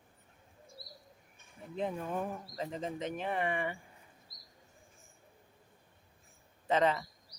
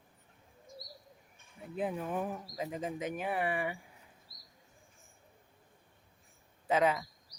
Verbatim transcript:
Ayan oh, ganda-ganda niya. Tara.